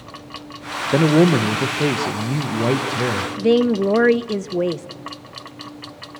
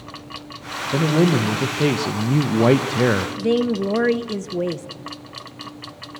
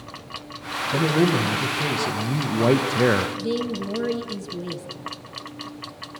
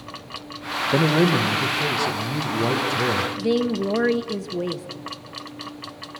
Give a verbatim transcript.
Then a woman with a face of new white hair. Vainglory is waste.